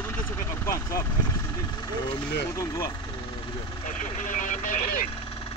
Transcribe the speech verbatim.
Bunda çok kadar ban, sağ ol. Oradan dua.